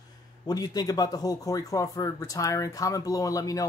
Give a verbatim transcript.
What do you think about the whole Corey Crawford retiring? Comment below and let me know.